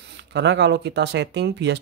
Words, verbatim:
Karena kalau kita setting bias